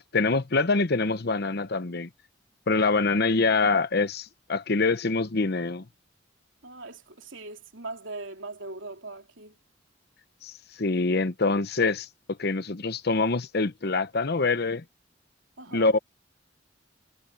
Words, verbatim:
Tenemos plátano y tenemos banana también. Pero la banana ya es, aquí le decimos guineo. Ah, es, cu- sí, es más de, más de Europa aquí. Sí, entonces, ok, nosotros tomamos el plátano verde, lo, Ajá.